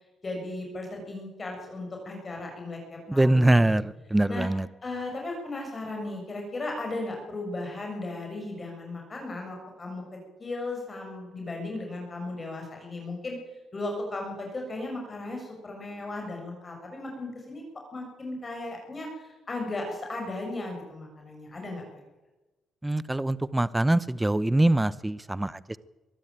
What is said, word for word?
Jadi person in charge untuk acara Imlek tiap tahun gitu. Bener, bener Nah, banget. eee, tapi aku penasaran nih, kira-kira ada nggak perubahan dari hidangan makanan waktu kamu kecil sam dibanding dengan kamu dewasa ini? Mungkin dulu waktu kamu kecil kayaknya makanannya super mewah dan lengkap, tapi makin ke sini kok makin kayaknya agak seadanya gitu makanannya, ada nggak kira-kira? Mmm, kalau untuk makanan sejauh ini masih sama aja sih.